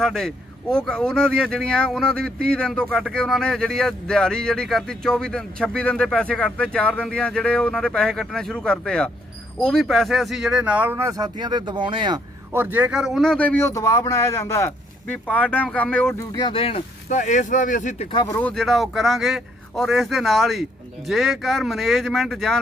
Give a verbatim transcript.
ਸਾਡੇ ਉਹ ਉਹਨਾਂ ਦੀਆਂ ਜਿਹੜੀਆਂ ਉਹਨਾਂ ਦੀ ਵੀ तीस दिन तो ਕੱਟ ਕੇ ਉਹਨਾਂ ਨੇ ਜਿਹੜੀ ਆ ਦਿਹਾੜੀ ਜਿਹੜੀ ਕਰਤੀ चौबीस दिन छब्बीस दिन ਦੇ ਪੈਸੇ ਕੱਟਤੇ चार दिन ਦੀਆਂ ਜਿਹੜੇ ਉਹਨਾਂ ਦੇ ਪੈਸੇ ਕੱਟਣੇ ਸ਼ੁਰੂ ਕਰਤੇ ਆ ਉਹ ਵੀ ਪੈਸੇ ਅਸੀਂ ਜਿਹੜੇ ਨਾਲ ਉਹਨਾਂ ਦੇ ਸਾਥੀਆਂ ਦੇ ਦਬਾਉਣੇ ਆ ਔਰ ਜੇਕਰ ਉਹਨਾਂ ਤੇ ਵੀ ਉਹ ਦਬਾਅ ਬਣਾਇਆ ਜਾਂਦਾ ਵੀ ਪਾਰਟ ਟਾਈਮ ਕੰਮ ਹੈ ਉਹ ਡਿਊਟੀਆਂ ਦੇਣ ਤਾਂ ਇਸ ਦਾ ਵੀ ਅਸੀਂ ਤਿੱਖਾ ਵਿਰੋਧ ਜਿਹੜਾ ਉਹ ਕਰਾਂਗੇ ਔਰ ਇਸ ਦੇ ਨਾਲ ਹੀ ਜੇਕਰ ਮੈਨੇਜਮੈਂਟ ਜਾਂ